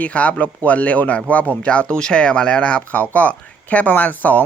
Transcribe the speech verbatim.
พี่ครับรบกวนเร็วหน่อยเพราะว่าผมจะเอาตู้แช่มาแล้วนะครับเขาก็แค่ประมาณสอง